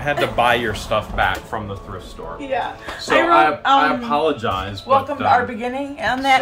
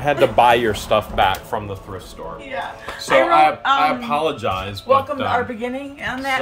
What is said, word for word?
had to buy your stuff back from the thrift store. Yeah. So I, wrote, I, um, I apologize. Welcome but, to um, our beginning and that.